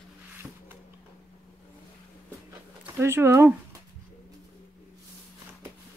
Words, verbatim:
Oi, João.